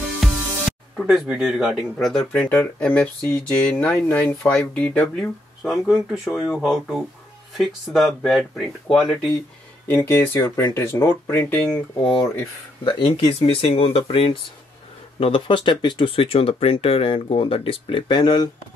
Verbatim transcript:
Today's video regarding Brother Printer M F C J nine nine five D W. So I'm going to show you how to fix the bad print quality in case your printer is not printing or if the ink is missing on the prints. Now the first step is to switch on the printer and go on the display panel.